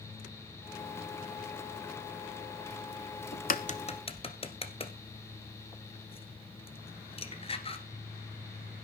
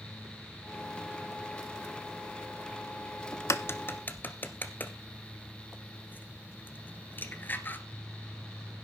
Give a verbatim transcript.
(no speech)